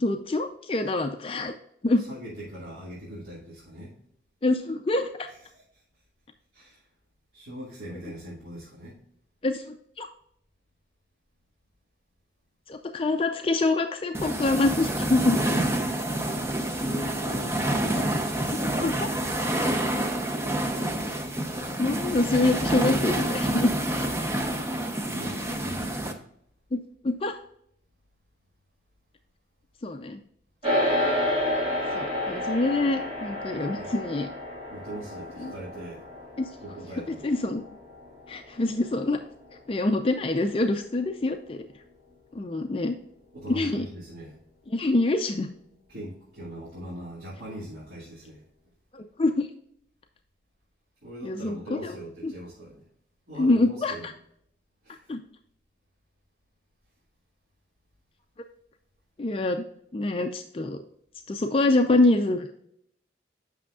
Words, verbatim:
ド直球だわ。下げてから上げてくるタイプですかね。小学生みたいな戦法ですかね。ちょっと体つき小学生っぽくはなくて。小学生みたいな。そうね。そう。それで、なんか、いや別に。どうするって聞かれて。別にそんな。別にそんな。いや、モテないですよ。普通ですよって。うん、ね。大人な感じですね。言うじゃん。謙虚な大人なジャパニーズな返しですね。俺だったらモテますよって言っちゃいますからね。まあ、モテますよ。いや、ね、ちょっと、ちょっとそこはジャパニーズ